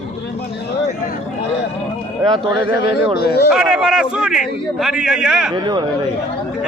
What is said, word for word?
ਇਹ ਤੋੜੇ ਦੇ ਵੇਲੇ ਹੋਣੇ ਸਾਢੇ ਬਾਰਾਂ ਸੌ ਨਹੀਂ ਹਾਂਜੀ ਆਇਆ ਵੇਲੇ ਹੋਣੇ ਨਹੀਂ